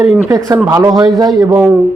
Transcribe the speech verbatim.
infection ভালো হয়ে যায় এবং